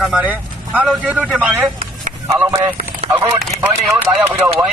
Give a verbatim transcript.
干嘛的？哈喽，接住干嘛的？哈喽妹，阿哥提牌你好，大家回头玩。